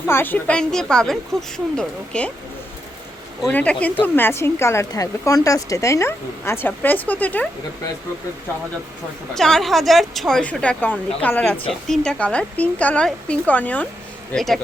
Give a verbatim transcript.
ফার্সি pant দিয়ে পাবেন, খুব সুন্দর। ওকে, ওনাটা কিন্তু ম্যাচিং কালার থাকবে কন্ট্রাস্টে, তাই না? আচ্ছা, প্রাইস কত এটা? এটা প্রাইস পড়বে চার হাজার ছয়শো টাকা অনলি। কালার আছে তিনটা colour, pink colour, pink onion, এটা